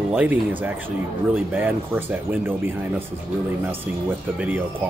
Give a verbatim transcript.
The lighting is actually really bad. Of course, that window behind us is really messing with the video quality.